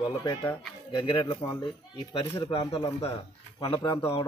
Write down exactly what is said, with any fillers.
Gollapeta, Gangiredla colony ఈ పరిసర ప్రాంతాలంతా కొండ ప్రాంతం అవడం